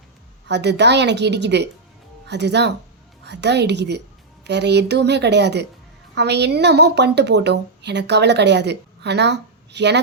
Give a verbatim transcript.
அதுதான் எனக்கு இடிக்குது. அதுதான் அதான் இடிக்குது, வேற எதுவுமே கிடையாது. அவன் என்னமோ பண்ணிட்டு போட்டோம், எனக்கு கவலை கிடையாது. ஆனால் எனக்கு